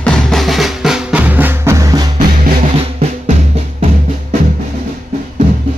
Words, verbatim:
(no speech)